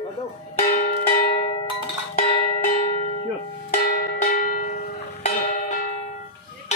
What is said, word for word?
Готов? Все.